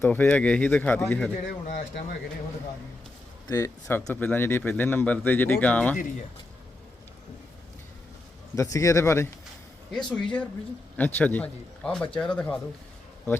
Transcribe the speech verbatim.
ਤੋਹਫੇ ਹੈਗੇ ਹੀ ਦਿਖਾ ਦਈਏ ਸਾਰੇ ਜਿਹੜੇ ਹੁਣ ਇਸ ਟਾਈਮ ਹੈਗੇ ਨੇ ਉਹ ਦਿਖਾ ਦਈਏ। ਤੇ ਸਭ ਤੋਂ ਪਹਿਲਾਂ ਜਿਹੜੀ ਪਹਿਲੇ ਨੰਬਰ ਤੇ ਜਿਹੜੀ ਗਾਂ ਆ ਦੱਸੀਏ ਇਹਦੇ ਬਾਰੇ। ਇਹ ਸੂਈ ਜੇ ਹਰਪ੍ਰੀਤ ਜੀ। ਅੱਛਾ ਜੀ। ਹਾਂਜੀ ਆਹ ਬੱਚਾ ਇਹਦਾ ਦਿਖਾ ਦਿਓ।